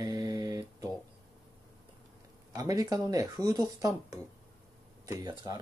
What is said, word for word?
えー、っとアメリカのねフードスタンプっていうやつがある